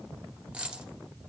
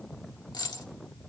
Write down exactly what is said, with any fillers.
(no speech)